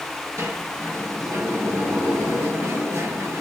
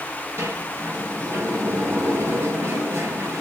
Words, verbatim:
(no speech)